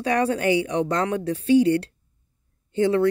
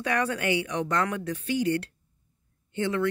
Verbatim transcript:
two thousand eight, Obama defeated Hillary